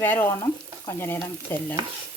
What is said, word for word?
வேறு ஒன்றும் கொஞ்சம் நேரம் செல்லும்.